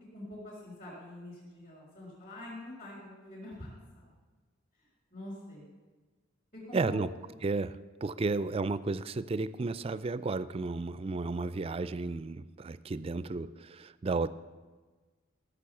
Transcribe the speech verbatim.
fica um pouco assim, sabe, no início de relação, de falar: "Ai, não vai, vou viver meu passado". Não sei. Fica um É, não, pouco. porque porque é uma coisa que você teria que começar a ver agora, que não é uma não é uma viagem aqui dentro da